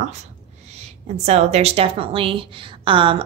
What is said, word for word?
off. And so there's definitely um,